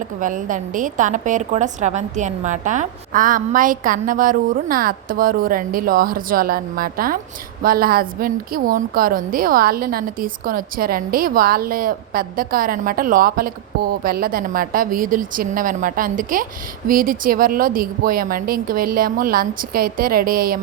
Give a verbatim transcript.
వెళ్ళదండి. తన పేరు కూడా స్రవంతి అనమాట. ఆ అమ్మాయి కన్నవారు ఊరు నా అత్తవారు ఊరు అండి, లోహర్జోల అనమాట. వాళ్ళ హస్బెండ్కి ఓన్ కార్ ఉంది, వాళ్ళు నన్ను తీసుకొని వచ్చారండి. వాళ్ళ పెద్ద కార్ అనమాట, లోపలికి పో వెళ్ళదనమాట, వీధులు చిన్నవి అనమాట. అందుకే వీధి చివరిలో దిగిపోయామండి. ఇంక వెళ్ళాము, లంచ్కి అయితే రెడీ అయ్యాము.